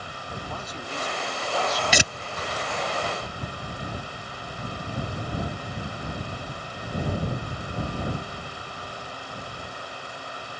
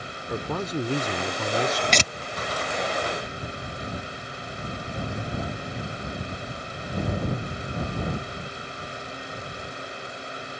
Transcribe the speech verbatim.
or quasi-reason within nature.